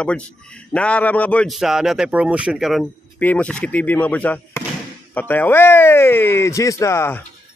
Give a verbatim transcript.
Birds. Nara mga birds, uh, natay promotion karon. P mo sa Ski T V mga birds ha. Patay away! Cheers na!